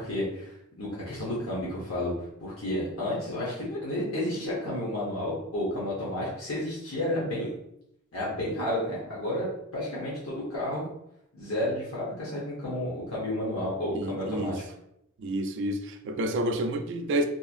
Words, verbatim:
Porque no, a questão do câmbio que eu falo, porque antes eu acho que não não existia câmbio manual ou câmbio automático. Se existia, era bem, era bem raro, né? Agora, praticamente todo carro, zero de fábrica, sai com câmbio, o câmbio manual ou o câmbio automático. Isso, isso, isso. Eu, pessoal, gosta muito de dar